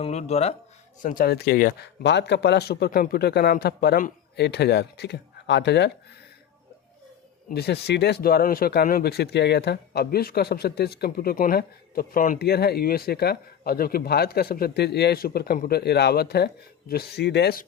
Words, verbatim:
बेंगलुरु द्वारा संचालित किया गया। भारत का पहला सुपर कंप्यूटर का नाम था परम आठ हज़ार, ठीक है, आठ हज़ार, जिसे सीडेस द्वारा उन्नीस सौ इक्यानवे में विकसित किया गया था। और विश्व का सबसे तेज कंप्यूटर कौन है, तो फ्रंटियर है यूएसए का। और जबकि भारत का सबसे तेज एआई सुपर कंप्यूटर इरावत है, जो सीडेस